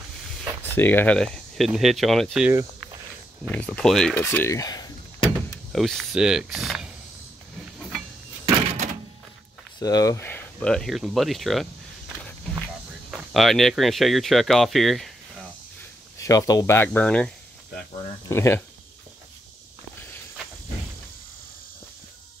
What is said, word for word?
See, I had a hidden hitch on it too. There's the plate, let's see. oh six. So, but here's my buddy's truck. All right, Nick, we're gonna show your truck off here. Oh. Show off the old back burner. Back burner? Yeah.